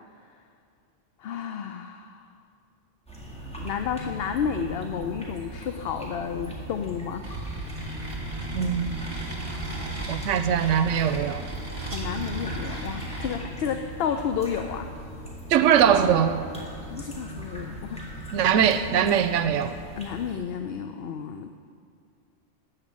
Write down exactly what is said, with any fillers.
啊，难道是南美的某一种吃草的动物吗？嗯，我看一下南美有没有。哦，南美有有哇，这个这个到处都有啊。这不是到处都有。不是到处都有。南美南美应该没有。南美应该没有。